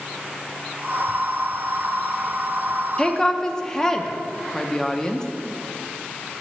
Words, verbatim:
"Take off its head!" cried the audience.